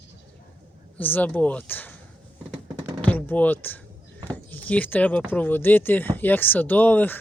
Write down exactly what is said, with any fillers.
забот, турбот, яких треба проводити, як садових,